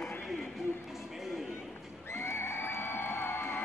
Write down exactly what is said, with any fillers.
Ismaili.